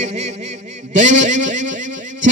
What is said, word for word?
ദൈവം